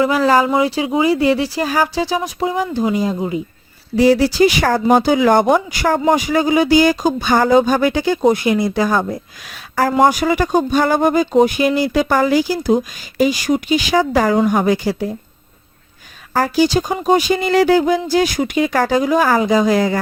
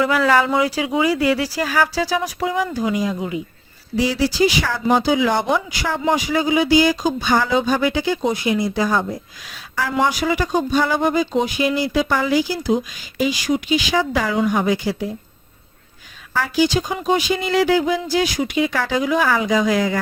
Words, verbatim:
পরিমাণ লাল মরিচের গুঁড়ি, দিয়ে দিচ্ছি হাফ চা চামচ পরিমাণ ধনিয়া গুঁড়ি, দিয়ে দিচ্ছি স্বাদ মতো লবণ। সব মশলাগুলো দিয়ে খুব ভালোভাবে এটাকে কষিয়ে নিতে হবে। আর মশলাটা খুব ভালোভাবে কষিয়ে নিতে পারলেই কিন্তু এই শুটকির স্বাদ দারুণ হবে খেতে। আর কিছুক্ষণ কষিয়ে নিলে দেখবেন যে শুটকির কাঁটাগুলো আলগা হয়ে গেছে।